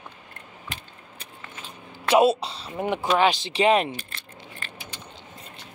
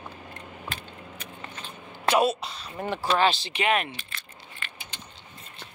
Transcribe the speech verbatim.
Oh, I'm in the grass again.